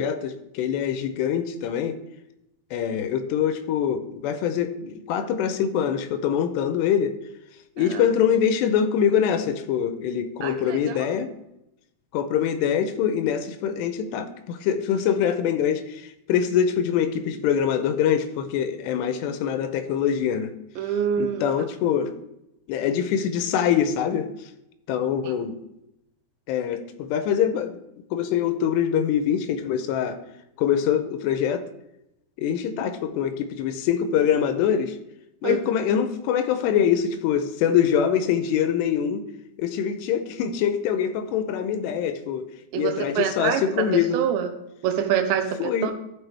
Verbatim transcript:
que ele é gigante também. É, eu tô, tipo, vai fazer quatro para cinco anos que eu tô montando ele. E, tipo, entrou um investidor comigo nessa. Tipo, ele Ah, que comprou minha legal. ideia, comprou minha ideia, tipo, e nessa, tipo, a gente tá. Porque porque se você é um projeto bem grande, precisa, tipo, de uma equipe de programador grande, porque é mais relacionado à tecnologia, né? Hum, Então, tá. tipo, é é difícil de sair, sabe? Sim. Então, é, tipo, vai fazer. Começou em outubro de dois mil e vinte, que a gente começou a, começou o projeto. E a gente tá, tipo, com uma equipe de cinco programadores. Mas como é, eu não, como é que eu faria isso, tipo, sendo jovem, sem dinheiro nenhum? Eu tive, tinha, que, tinha que ter alguém para comprar a minha ideia, tipo, E e você entrar de foi atrás sócio dessa comigo. pessoa? Você foi atrás dessa Fui, pessoa?